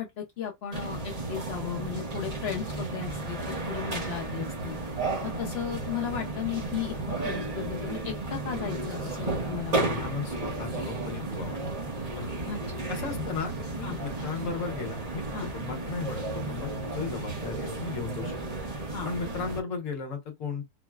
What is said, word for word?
म्हटलं की आपण अ, एकटे जावं म्हणजे थोडे फ्रेंड्स वगैरे असतील तर थोडी मजा आली असती. मग तसं तुम्हाला वाटलं नाही की फ्रेंड्सबरोबर तुम्ही एकटं का जायचं असं मग तुम्हाला वाटलं? अच्छा. कसं असतं ना, हां, मित्रांबरोबर गेला मी हां, कुटुंबात नाही म्हणत. कुटुंबात काही जबाबदारी आहे, तुम्ही घेऊन जाऊ शकता. हां. पण मित्रांबरोबर गेलं ना, तर कोण